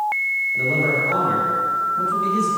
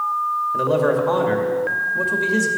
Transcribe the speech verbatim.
And the lover of honor, what will be his